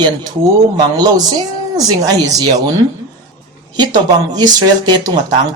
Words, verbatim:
Yan thu manglo zing zing a hi zia un hi to bang Israel te tunga tang